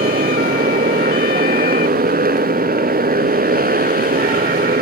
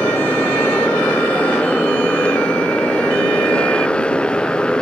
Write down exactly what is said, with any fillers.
(no speech)